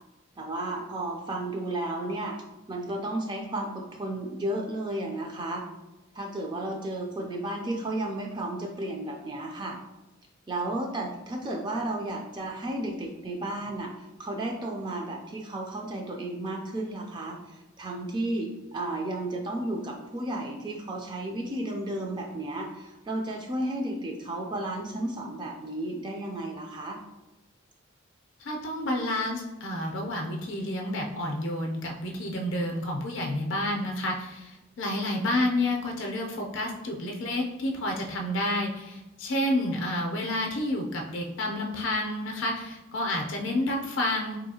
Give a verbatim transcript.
แต่ว่าพอฟังดูแล้วเนี่ยมันก็ต้องใช้ความอดทนเยอะเลยอะนะคะถ้าเกิดว่าเราเจอคนในบ้านที่เขายังไม่พร้อมจะเปลี่ยนแบบนี้ค่ะแล้วแต่ถ้าเกิดว่าเราอยากจะให้เด็กๆในบ้านน่ะเขาได้โตมาแบบที่เขาเข้าใจตัวเองมากขึ้นล่ะคะทั้งที่ยังจะต้องอยู่กับผู้ใหญ่ที่เขาใช้วิธีเดิมๆแบบนี้เราจะช่วยให้เด็กๆเขาบาลานซ์ทั้งสองแบบนี้ได้ยังไงล่ะคะถ้าต้องบาลานซ์ระหว่างวิธีเลี้ยงแบบอ่อนโยนกับวิธีเดิมๆของผู้ใหญ่ในบ้านนะคะหลายๆบ้านเนี่ยก็จะเลือกโฟกัสจุดเล็กๆที่พอจะทำได้เช่นเวลาที่อยู่กับเด็กตามลำพังนะคะก็อาจจะเน้นรับฟัง